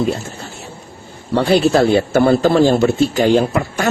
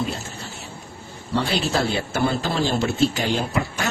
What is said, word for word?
di antara kalian. Makanya kita lihat teman-teman yang bertikai yang pertama